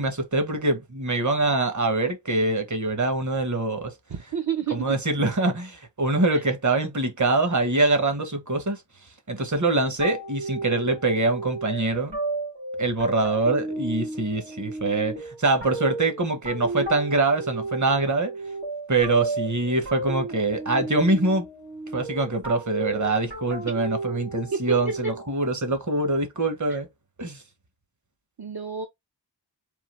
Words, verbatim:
Me asusté porque me iban a, a ver que, que yo era uno de los, ¿cómo decirlo? Uno de los que estaba implicados ahí agarrando sus cosas. Entonces lo lancé y sin querer le pegué a un compañero el borrador y sí, sí, fue... O sea, por suerte como que no fue tan grave, o sea, no fue nada grave, pero sí fue como que... Ah, yo mismo fue así como que, profe, de verdad, discúlpeme, no fue mi intención, se lo juro, se lo juro, discúlpeme. No.